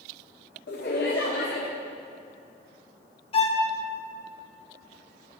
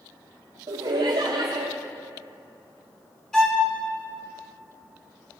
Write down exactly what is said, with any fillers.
(no speech)